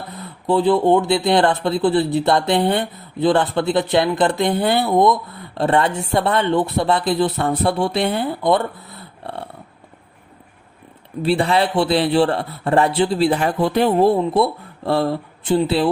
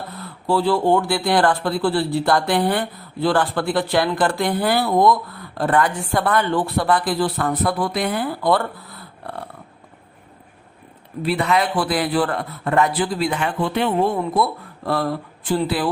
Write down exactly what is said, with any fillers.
को जो वोट देते हैं, राष्ट्रपति को जो जिताते हैं, जो राष्ट्रपति का चयन करते हैं, वो राज्यसभा लोकसभा के जो सांसद होते हैं और विधायक होते हैं, जो राज्यों के विधायक होते हैं, वो उनको चुनते हैं।